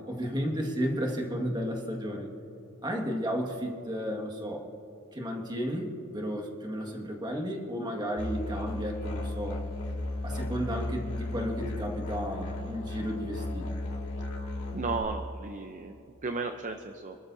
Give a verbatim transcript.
Ovviamente sempre a seconda della stagione. Hai degli outfit, eh, non so, che mantieni, ovvero s più o meno sempre quelli, o magari cambi, ecco, non so, a seconda anche di quello che ti capita in giro di vestire? No, no, li più o meno cioè nel senso